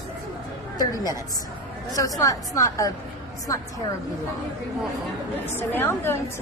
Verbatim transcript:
thirty minutes. So it's not, it's not a, it's not terribly long. So now I'm going to